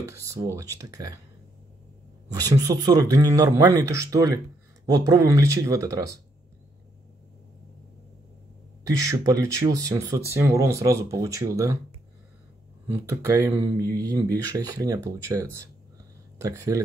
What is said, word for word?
Сволочь такая. восемьсот сорок, да ненормальный ты что ли? Вот, пробуем лечить в этот раз. Тысячу подлечил, семьсот семь урон сразу получил, да? Ну, такая имбейшая херня получается. Так, фиолет.